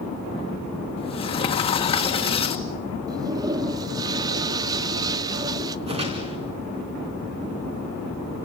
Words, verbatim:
(no speech)